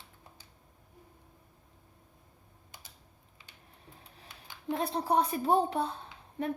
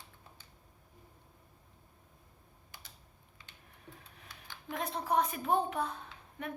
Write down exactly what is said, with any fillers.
Il me reste encore assez de bois ou pas? Même